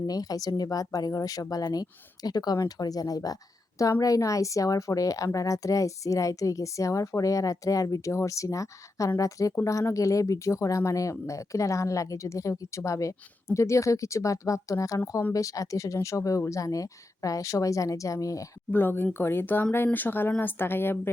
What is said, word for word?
নেই খাইছুন্নি বাদ বাড়িঘরের সব বালা নেই একটু কমেন্ট করে জানাইবা। তো আমরা এই না আইসি আওয়ার পরে আমরা রাত্রে আইসি রাইত হয়ে গেছি আওয়ার পরে রাত্রে আর ভিডিও করছি না, কারণ রাত্রে কোনখানো গেলে ভিডিও করা মানে কিনা লাগান লাগে যদি কেউ কিছু ভাবে, যদিও কেউ কিছু ভাবতো না, কারণ কম বেশ আত্মীয় স্বজন সবাই জানে, প্রায় সবাই জানে যে আমি ব্লগিং করি। তো আমরা সকালে নাস্তা খাইয়া